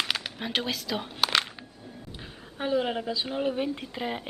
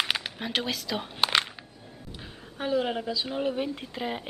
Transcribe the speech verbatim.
Mangio questo. Allora raga, sono le ventitré